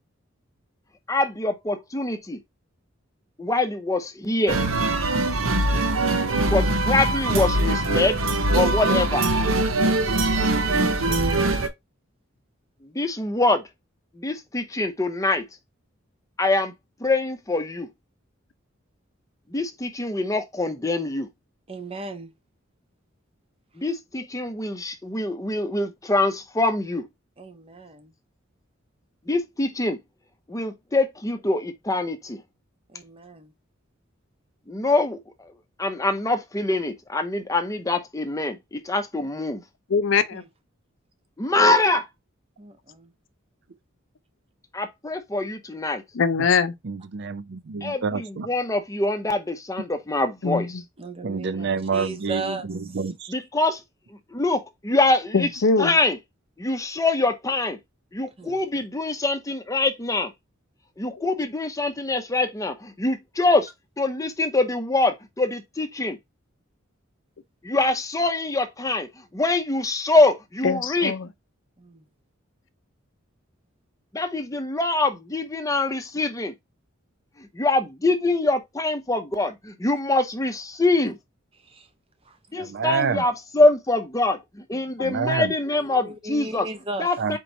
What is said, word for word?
had the opportunity while he was here, but probably was misled or whatever. This word, this teaching tonight, I am praying for you. This teaching will not condemn you. Amen. This teaching will, will, will, will transform you. Amen. This teaching will take you to eternity. Amen. No, I'm, I'm not feeling it. I need, I need that amen. It has to move. Amen. Mara! Uh-uh. I pray for you tonight. Amen. In the name of Every Jesus. one of you under the sound of my voice. In the name of Jesus. Because, look, you are. It's time. You saw your time. You could be doing something right now. You could be doing something else right now. You chose to listen to the word, to the teaching. You are sowing your time. When you sow, you yes, reap. Lord. That is the law of giving and receiving. You are giving your time for God. You must receive. This Amen. Time you have sown for God. In the Amen. Mighty name of Jesus. Jesus. That time